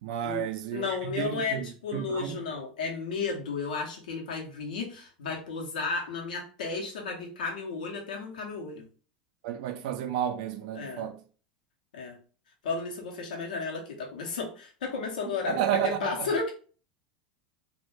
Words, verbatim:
Mas eu Não, o meu não entendo é tipo que nojo, não. não. É medo. Eu acho que ele vai vir, vai posar na minha testa, vai bicar meu olho até arrancar meu olho. Vai, vai te fazer mal mesmo, né? De É, fato. é. Falando nisso, eu vou fechar minha janela aqui. Tá começando, tá começando o horário pra ver pássaro.